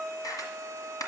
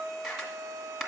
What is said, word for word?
(no speech)